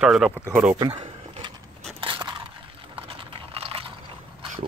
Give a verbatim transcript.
Started up with the hood open. So